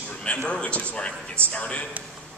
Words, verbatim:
Remember, which is where I think it started.